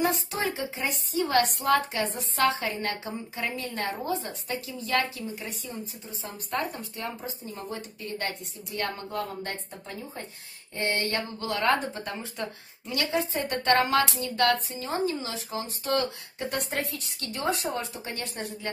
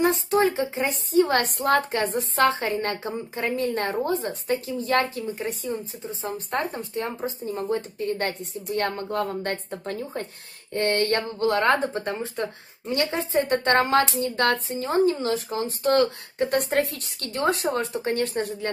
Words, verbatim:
Настолько красивая, сладкая, засахаренная карамельная роза с таким ярким и красивым цитрусовым стартом, что я вам просто не могу это передать. Если бы я могла вам дать это понюхать, я бы была рада, потому что, мне кажется, этот аромат недооценен немножко. Он стоил катастрофически дешево, что, конечно же, для